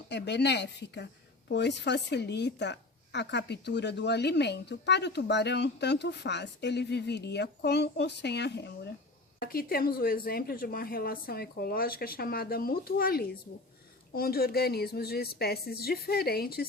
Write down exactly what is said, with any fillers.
é benéfica, pois facilita a captura do alimento. Para o tubarão, tanto faz, ele viveria com ou sem a rêmora. Aqui temos o exemplo de uma relação ecológica chamada mutualismo, onde organismos de espécies diferentes